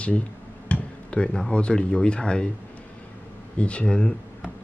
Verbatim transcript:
机，对，然后这里有一台以前